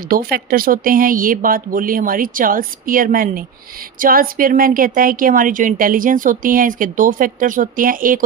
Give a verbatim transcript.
दो फैक्टर्स होते हैं। ये बात बोली हमारी चार्ल्स स्पीयरमैन ने। चार्ल्स स्पीयरमैन कहता है कि हमारी जो इंटेलिजेंस होती है इसके दो फैक्टर्स होते हैं, एक